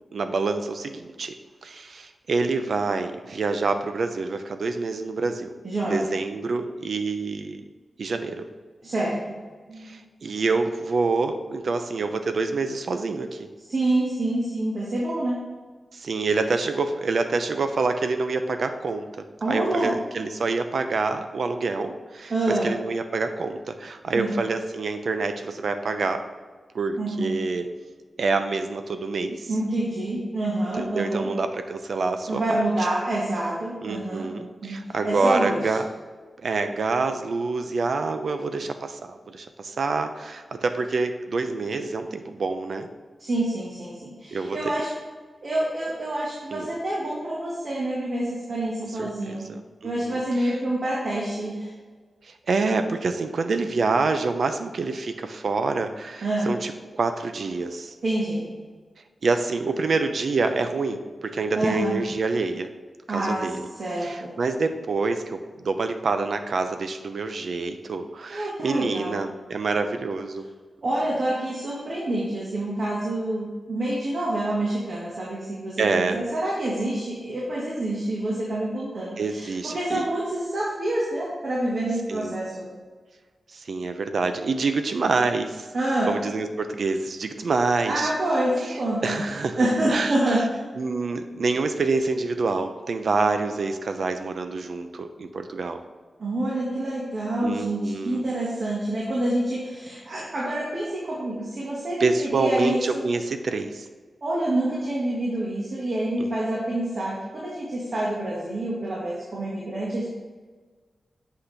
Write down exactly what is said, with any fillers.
na balança é o seguinte: ele vai viajar para o Brasil, ele vai ficar dois meses no Brasil, Joia. dezembro e e janeiro. Certo. E eu vou então, assim, eu vou ter dois meses sozinho aqui. Sim, sim, sim, vai ser bom, né. Sim, ele até chegou ele até chegou a falar que ele não ia pagar conta. Aí eu falei Olha. que ele só ia pagar o aluguel, mas que ele Hã. não ia pagar conta. Aí eu Uhum. falei assim: "A internet você vai pagar, Uhum. porque é a mesma todo mês". Entendi. Aham, Entendeu? Então não aham. dá pra cancelar a Não sua vai parte. mudar, exato. Aham. Uhum. É só Agora luz. ga é, gás, luz e água eu vou deixar passar, vou deixar passar, até porque dois meses é um tempo bom, né. Sim, sim, sim, sim. Eu vou Eu acho ter eu eu eu acho que vai ser Hum. até bom para você, né, viver essa experiência Com sozinho. certeza. Eu acho que vai Uhum. ser meio que um pré-teste. É, porque, assim, quando ele viaja, o máximo que ele fica fora são, Hã. tipo, quatro dias. Entendi. E, assim, o primeiro dia é ruim, porque ainda tem a Aham. energia alheia, por causa Ah, dele. certo. Mas depois que eu dou uma limpada na casa, deixo do meu jeito, Ai, que legal. menina, é maravilhoso. Olha, eu tô aqui surpreendente, assim, um caso meio de novela mexicana, sabe, que assim, você pensa: É. "Será que existe?" E pois existe, e você tá me contando. Existe. Porque são E muitos desafios, né, para viver nesse Sim. processo. Sim, é verdade. E digo-te mais, como Hã. dizem os portugueses: "Digo-te Ah, mais". pois, conta. Hum, nenhuma experiência individual, tem vários ex-casais morando junto em Portugal. Olha, que legal, gente, que Uhum. interessante, né, quando a gente a agora pensem comigo, se você viveria Pessoalmente, eu isso conheci três. Olha, eu nunca tinha vivido isso, e aí me faz a Uhum. pensar que quando a gente sai do Brasil, pela vez como imigrante, a gen